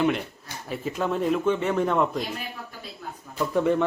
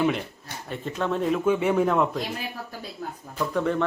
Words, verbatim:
એમણે કેટલા મહિના એ લોકોએ બે મહિના વાપરી ફક્ત બે માસ